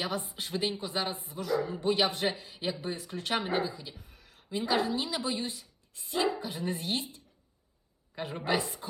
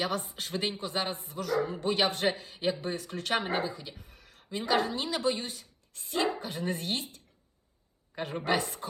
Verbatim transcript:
Я вас швиденько зараз звожу, бо я вже якби з ключами на виході. Він каже, ні, не боюсь. Сів, каже, не з'їсть. Кажу, без